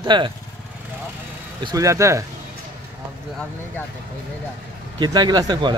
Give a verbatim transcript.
School जाता है? अब अब नहीं जाते, पहले जाते। कितना क्लास तक पढ़ा?